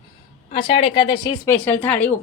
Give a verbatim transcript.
आषाढ Ekadashi special थाळी